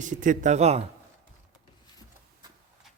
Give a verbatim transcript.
시트에다가